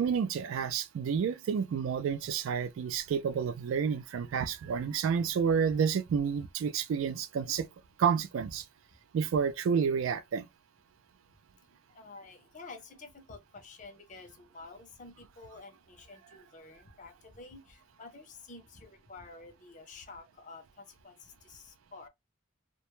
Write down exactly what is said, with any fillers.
Meaning to ask, do you think modern society is capable of learning from past warning signs, or does it need to experience consequ- consequence before truly reacting? Uh, yeah, it's a difficult question because while some people and nations do learn proactively, others seem to require the uh, shock of consequences to spark.